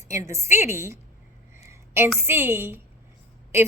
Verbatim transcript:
in the city and see if